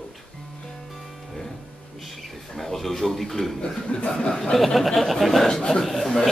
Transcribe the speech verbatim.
Ja, dus het heeft voor mij al sowieso die kleur niet.